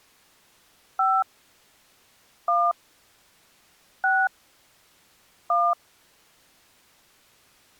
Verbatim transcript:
(no speech)